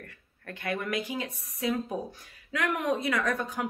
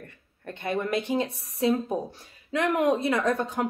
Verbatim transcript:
Okay, we're making it simple. No more, you know, overcomplicated